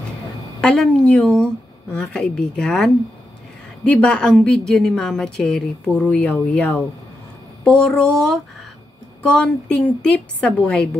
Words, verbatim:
Alam nyo, mga kaibigan, di ba ang video ni Mama Cherry, puro yaw-yaw. Puro konting tips sa buhay-buhay.